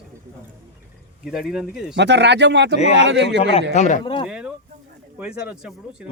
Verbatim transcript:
ఇది అడిగినందుకే నేను పోయినసారి వచ్చినప్పుడు